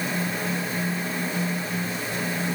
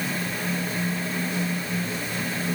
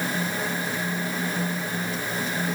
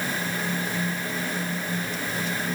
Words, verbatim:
(no speech)